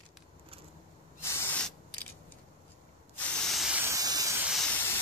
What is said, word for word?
(no speech)